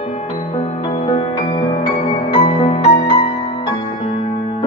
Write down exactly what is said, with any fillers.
(no speech)